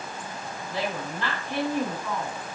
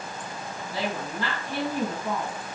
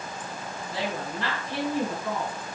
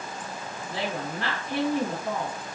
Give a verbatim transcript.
They will not pin you to fall.